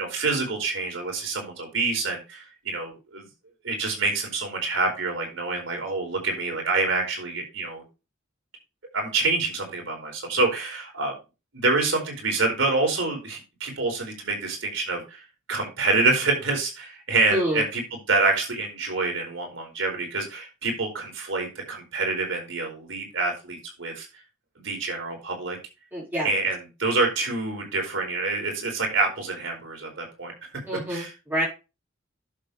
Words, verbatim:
know, physical change. Like let's say someone's obese and you know it just makes them so much happier, like knowing like, oh, look at me, like I am actually, you know, I'm changing something about myself. So uh, there is something to be said, but also people also need to make the distinction of competitive fitness and Mm, and people that actually enjoy it and want longevity because people conflate the competitive and the elite athletes with the general public, mm, yes. and those are two different, you know, it's it's like apples and hamburgers at that point. Mhm. Right.